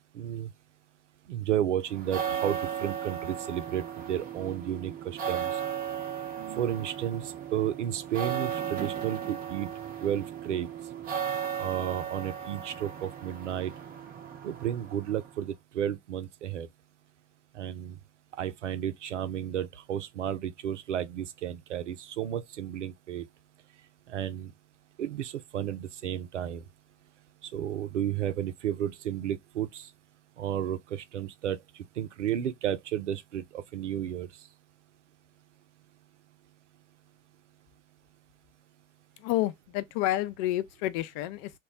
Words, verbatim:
Mm, enjoy watching that how different countries celebrate with their own unique customs. For instance, uh, in Spain, it's traditional to eat twelve grapes uh, on at each stroke of midnight to bring good luck for the twelve months ahead. And I find it charming that how small rituals like this can carry so much symbolic weight, and it'd be so fun at the same time. So, do you have any favorite symbolic foods or customs that you think really capture the spirit of a New Year's? Oh, the twelve grapes tradition is